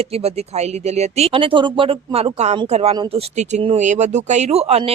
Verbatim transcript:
એટલી બધી ખાઈ લીધેલી હતી અને થોડુંક બધું મારું કામ કરવાનું હતું સ્ટિચિંગનું, એ બધું કર્યું અને